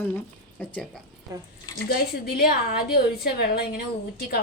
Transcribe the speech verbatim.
ഒന്ന് വെച്ചേക്കാം ഗൈസ്. ഇതിൽ ആദ്യം ഒഴിച്ച വെള്ളം ഇങ്ങനെ ഊറ്റി